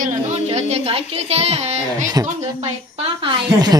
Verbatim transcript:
là nó trở về cả chứ thế ấy con người phải phá hại